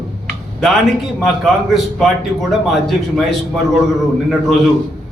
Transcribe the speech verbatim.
దానికి మా కాంగ్రెస్ పార్టీ కూడా మా అధ్యక్షుడు మహేష్ కుమార్ గౌడ్ గారు నిన్నటి రోజు